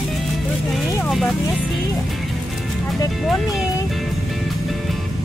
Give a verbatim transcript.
Terus ini obatnya si Adek Bone.